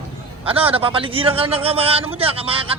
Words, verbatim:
Ano, napapaligiran ka ng mga ano mo dyan, mga